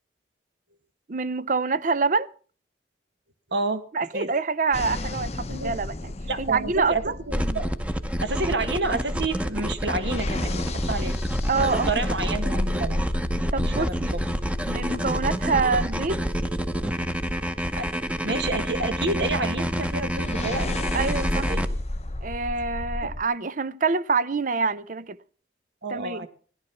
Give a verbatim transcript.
من مكوناتها اللبن؟ آه، ما أكيد أي أساسي. حاجة حلوة هيتحط فيها لبن يعني، لأ، هي هو عجينة أساسي أصلًا؟ أساسي أساسي في العجينة وأساسي مش في العجينة كمان بيتحط عليها، آه، آه. بطريقة معيّنة من اللبن طب مش لبن بُصّي، صافي. من مكوناتها البيض؟ ماشي أكي أكيد هي عجينة فيها بيض متهيأ لي. أيوه صح، آآ عج إحنا بنتكلم في عجينة يعني كده، كده، آه، آه، تمام. عج